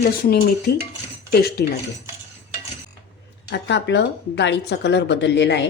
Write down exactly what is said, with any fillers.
लसूणी मेथी tasty लागेल। आता आपलं डाळीचा कलर बदललेला आहे।